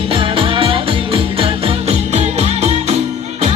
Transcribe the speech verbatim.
(no speech)